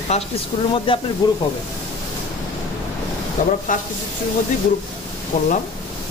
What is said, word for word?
First স্ক্রুর মধ্যে আপনার group হবে। আমরা ফার্স্ট স্ক্রুর মধ্যে গ্রুপ করলাম।